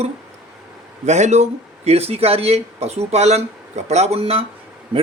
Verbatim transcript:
वह लोग कृषि कार्य, पशुपालन, कपड़ा बुनना,